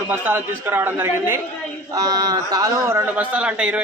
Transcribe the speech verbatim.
బస్తాలు తీసుకురావడం జరిగింది. తాలు రెండు బస్తాలు అంటే ఇరవై